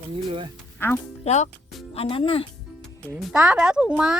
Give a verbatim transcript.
ตรงนี้เลยเอาแล้วอันนั้นน่ะกล้าไปเอาถุงมา